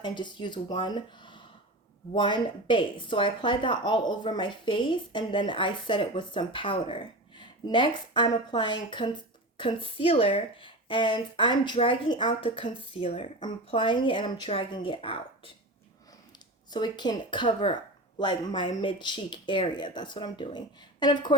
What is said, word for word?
and just use one one base. So I applied that all over my face, and then I set it with some powder. Next, I'm applying con concealer, and I'm dragging out the concealer. I'm applying it and I'm dragging it out so it can cover like my mid-cheek area. That's what I'm doing. And of course,